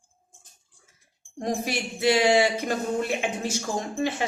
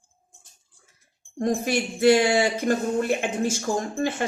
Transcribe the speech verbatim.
مفيد كما نقولوا لي عند ميشكم ما